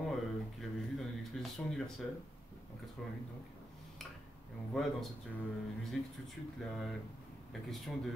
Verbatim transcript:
euh, qu'il avait vu dans une exposition universelle, en quatre-vingt-huit donc. Et on voit dans cette euh, musique tout de suite la, la question de